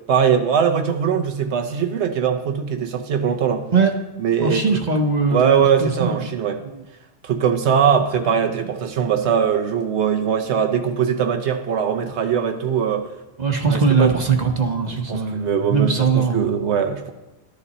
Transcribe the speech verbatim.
Pareil, voilà, la voiture volante, je sais pas. Si j'ai vu là qu'il y avait un proto qui était sorti il y a pas longtemps là. Ouais, en Mais Chine, je crois, ou euh, ouais, un ouais, truc c'est comme ça, ça. en Chine, ouais. Truc comme ça. Après, pareil, la téléportation, bah ça, euh, le jour où euh, ils vont réussir à décomposer ta matière pour la remettre ailleurs et tout, euh, Ouais, je pense ouais, qu'on est c'est là pas. pour cinquante ans, hein, Je sur ça. pense que, euh, ouais, Même même ça, je pense cent que, ans. ouais, je pense